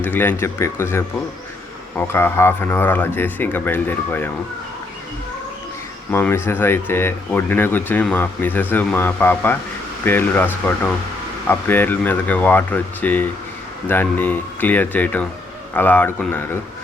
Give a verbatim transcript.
ఎందుకులే అని చెప్పి ఎక్కువసేపు ఒక హాఫ్ అన్ అవర్ అలా చేసి ఇంకా బయలుదేరిపోయాము. మా మిస్సెస్ అయితే ఒడ్డునే కూర్చొని మా మిస్సెస్ మా పాప పేర్లు రాసుకోవటం, ఆ పేర్ల మీదకి వాటర్ వచ్చి దాన్ని క్లియర్ చేయటం అలా ఆడుకున్నారు.